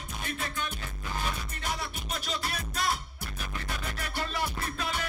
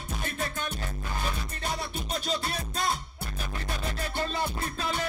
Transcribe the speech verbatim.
Y te calienta, con la mirada tu pecho tienta. Te pegué con la pista.